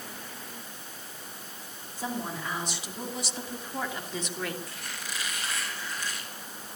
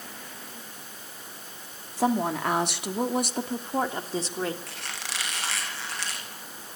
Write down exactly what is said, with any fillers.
Someone asked what was the purport of this grip.